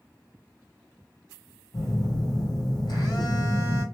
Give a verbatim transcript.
(no speech)